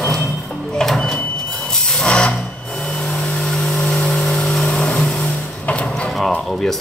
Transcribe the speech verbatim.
Oh, O B S